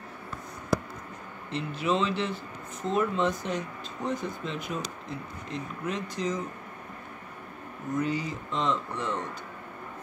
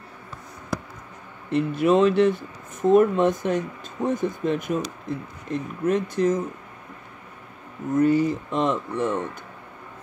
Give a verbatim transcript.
Enjoy the Ford Mustang toy suspension in, in Grade two re-upload.